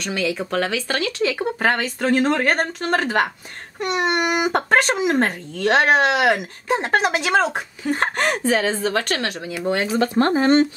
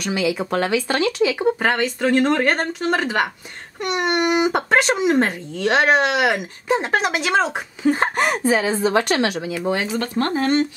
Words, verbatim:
Możemy jajko po lewej stronie, czy jajko po prawej stronie? Numer jeden czy numer dwa? Hmm, poproszę numer jeden. Tam na pewno będzie mruk. Zaraz zobaczymy, żeby nie było jak z Batmanem.